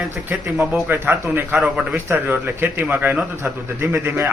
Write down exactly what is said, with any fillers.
ખેતીમાં બહુ કંઈ થતું નહીં, ખારો પટ વિસ્તાર રહ્યો એટલે ખેતીમાં કાંઈ નહોતું થતું. તો ધીમે ધીમે